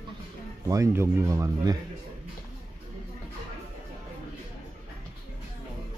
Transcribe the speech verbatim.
와인 종류가 많네.